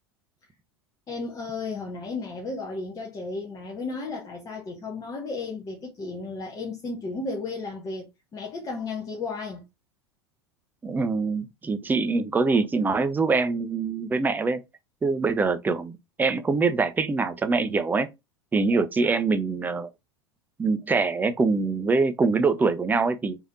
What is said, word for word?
Em ơi, hồi nãy mẹ mới gọi điện cho chị, mẹ mới nói là tại sao chị không nói với em về cái chuyện là em xin chuyển về quê làm việc, mẹ cứ cằn nhằn chị hoài. Ừ, thì chị có gì chị nói giúp em với mẹ với, chứ bây giờ kiểu em cũng không biết giải thích nào cho mẹ hiểu ấy. Thì như kiểu chị em mình ờ, trẻ ấy, cùng với cùng cái độ tuổi của nhau ấy thì